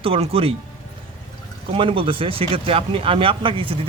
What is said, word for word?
মৃত্যুবরণ করি, কোম্পানি বলতেছে সেক্ষেত্রে আপনি আমি আপনাকে কিছু দিতে